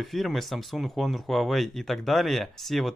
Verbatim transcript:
фирмы Samsung, Honor, Huawei и так далее, все вот